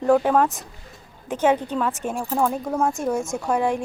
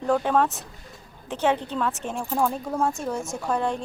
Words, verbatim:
লোটে মাছ দেখি আর কি কি মাছ কেনে। ওখানে অনেকগুলো মাছই রয়েছে, খয়রা